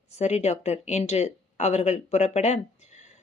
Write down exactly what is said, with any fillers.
சரி டாக்டர் என்று அவர்கள் புறப்பட,